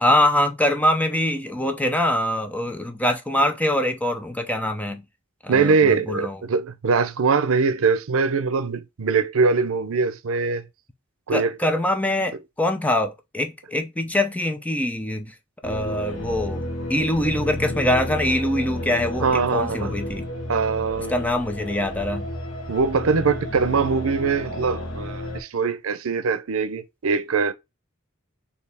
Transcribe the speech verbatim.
हाँ हाँ, कर्मा में भी वो थे ना, अ, राजकुमार थे, और एक और उनका क्या नाम है, अ, नहीं नहीं, मैं भूल रहा हूँ। र- राजकुमार नहीं थे उसमें भी, मतलब मिलिट्री वाली मूवी है उसमें। कोई क- एक। कर्मा में कौन था? एक एक पिक्चर थी इनकी, आ, वो इलू इलू करके उसमें गाना था ना, इलू इलू क्या है वो, हाँ एक हाँ कौन सी हाँ मूवी थी? उसका हाँ। नाम मुझे नहीं याद आ रहा। वो पता नहीं, बट कर्मा मूवी में मतलब स्टोरी ऐसी रहती है कि एक